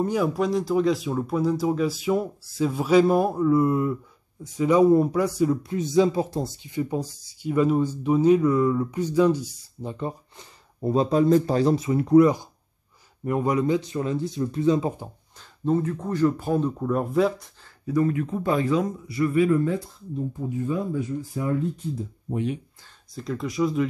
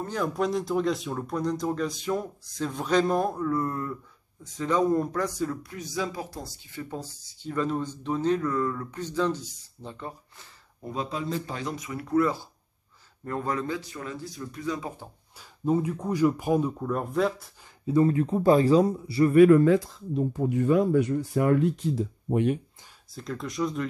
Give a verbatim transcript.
mis un point d'interrogation. Le point d'interrogation, c'est vraiment le... C'est là où on place, c'est le plus important, ce qui, fait penser, ce qui va nous donner le, le plus d'indices, d'accord? On va pas le mettre, par exemple, sur une couleur, mais on va le mettre sur l'indice le plus important. Donc, du coup, je prends de couleur verte, et donc, du coup, par exemple, je vais le mettre, donc pour du vin, ben c'est un liquide, vous voyez? C'est quelque chose de